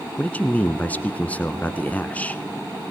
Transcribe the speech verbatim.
What did you mean by speaking so about the ash?